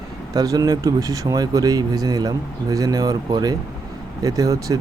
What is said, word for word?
তার জন্য একটু বেশি সময় করেই ভেজে নিলাম। ভেজে নেওয়ার পরে এতে হচ্ছে